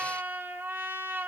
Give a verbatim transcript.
(no speech)